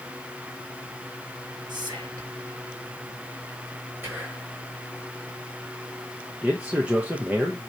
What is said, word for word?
Sit. Turn. It, Sir Joseph Maynard,